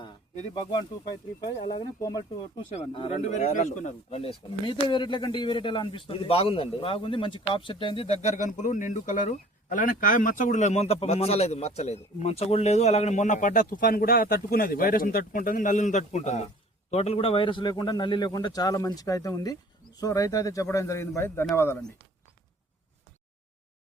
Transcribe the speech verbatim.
ఇది భగవాన్ two five three five అలాగే Komal two two seven రెండు వెరైటీ వేసుకున్నారు. మిగతా వెరైటీల కంటే ఈ వెరైటీ ఎలా అనిపిస్తుంది? బాగుందండి, బాగుంది. మంచి కాప్ సెట్ అయింది, దగ్గర కనుపులు, నిండు కలరు, అలాగే కాయ మచ్చ కూడా లేదు, మొన్న మచ్చలేదు మచ్చ కూడా లేదు. అలాగే మొన్న పడ్డ తుఫాన్ కూడా తట్టుకున్నది, వైరస్ ని తట్టుకుంటుంది, నల్లిని తట్టుకుంటుంది. టోటల్ కూడా వైరస్ లేకుండా నల్లి లేకుండా చాలా మంచిగా అయితే ఉంది. సో రైతు అయితే చెప్పడం జరిగింది. బాయ్, ధన్యవాదాలండి.